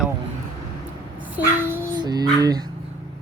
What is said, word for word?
สี่สี่